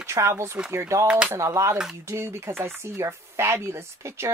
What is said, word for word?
travels with your dolls, and a lot of you do because I see your fabulous picture